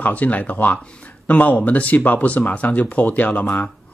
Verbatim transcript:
跑进来的话，那么我们的细胞不是马上就破掉了吗？